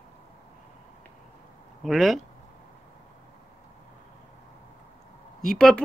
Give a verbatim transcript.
원래? 이빨